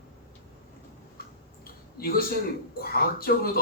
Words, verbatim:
이것은 과학적으로도